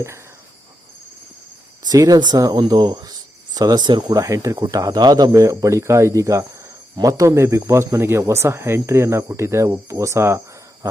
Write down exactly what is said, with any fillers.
Serials ಒಂದು ಸದಸ್ಯರು ಕೂಡ ಎಂಟ್ರಿ ಕೊಟ್ಟ ಅದಾದ ಬಳಿಕ ಇದೀಗ ಮತ್ತೊಮ್ಮೆ ಬಿಗ್ ಬಾಸ್ ಮನೆಗೆ ಹೊಸ ಎಂಟ್ರಿಯನ್ನು ಕೊಟ್ಟಿದೆ. ಹೊಸ